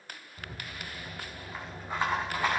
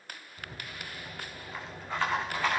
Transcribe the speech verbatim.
(no speech)